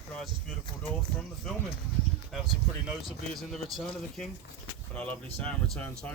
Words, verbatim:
Recognize this beautiful door from the filming. Obviously pretty notably is in the Return of the King, when our lovely Sam returns home.